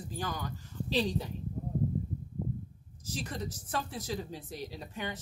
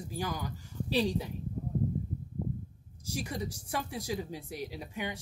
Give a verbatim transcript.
beyond anything. She could have, something should have been said, and the parents